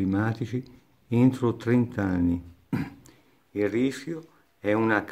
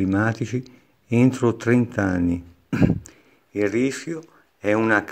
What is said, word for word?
climatici entro trenta anni. Il rischio è una